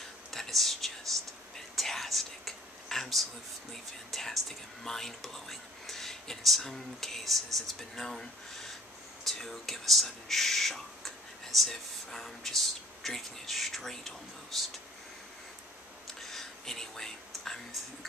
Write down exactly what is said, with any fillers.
that is just fantastic. Absolutely fantastic and mind-blowing. And in some cases, it's been known to give a sudden shock, as if um, just drinking it straight almost. Anyway, I'm